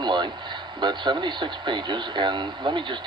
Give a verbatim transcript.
line, but seventy-six pages, and let me just